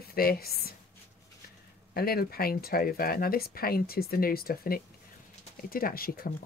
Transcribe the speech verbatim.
this a little paint over. Now this paint is the new stuff, and it it did actually come